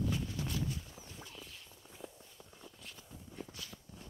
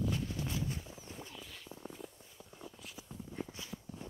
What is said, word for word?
(no speech)